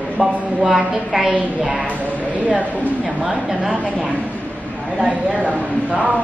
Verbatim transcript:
Bông hoa, trái cây và đồ để cúng nhà mới cho nó cả nhà. Ở đây là mình có